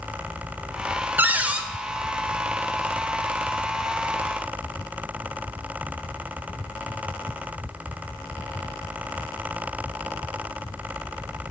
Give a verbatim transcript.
(no speech)